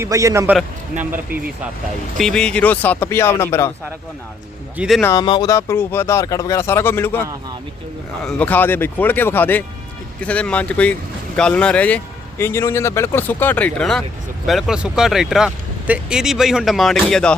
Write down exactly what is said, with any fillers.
ਬਈ ਇਹ number number ਪੀ ਵੀ ਸੱਤ ਆ ਜੀ ਪੀ ਵੀ ਜ਼ੀਰੋ ਸੱਤ ਪੰਜਾਬ ਨੰਬਰ ਆ ਸਾਰਾ ਕੁਝ ਨਾਲ ਮਿਲੂਗਾ ਜਿਹਦੇ ਨਾਮ ਆ ਉਹਦਾ ਪ੍ਰੂਫ ਆਧਾਰ ਕਾਰਡ ਵਗੈਰਾ ਸਾਰਾ ਕੁਝ ਮਿਲੂਗਾ ਹਾਂ ਹਾਂ ਵਿੱਚੋਂ ਵਿਖਾ ਦੇ ਬਈ ਖੋਲ ਕੇ ਵਿਖਾ ਦੇ ਕਿਸੇ ਦੇ ਮਨ 'ਚ ਕੋਈ ਗੱਲ ਨਾ ਰਹਿ ਜੇ ਇੰਜਨ ਉਂਜਨ ਦਾ ਬਿਲਕੁਲ ਸੁੱਕਾ ਟਰੈਕਟਰ ਹੈ ਨਾ ਬਿਲਕੁਲ ਸੁੱਕਾ ਟਰੈਕਟਰ ਆ ਤੇ ਇਹਦੀ ਬਈ ਹੁਣ ਡਿਮਾਂਡ ਕੀ ਆ ਦੱਸ